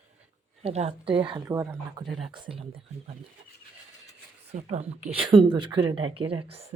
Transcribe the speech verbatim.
রাত্রে হালুয়া রান্না করে রাখছিলাম, দেখুন বন্ধুরা ছোট কি সুন্দর করে ঢেকে রাখছে।